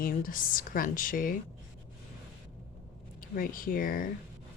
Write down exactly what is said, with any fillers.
scrunchie right here.